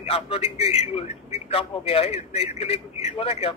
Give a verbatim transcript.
Uploading जो issue speed कम हो गया है, इसमें इसके लिए कुछ इशू हो रहा है क्या?